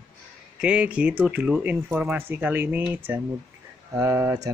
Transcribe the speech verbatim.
Oke, gitu dulu informasi kali ini. Jangan uh, jangan